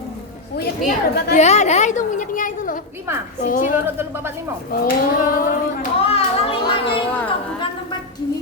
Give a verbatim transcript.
Unyeknya berapa? Ya, ada itu unyeknya itu loh. Lima. Siji loro telu papat lima. Oh. Oh, alah limanya itu bukan tempat gini.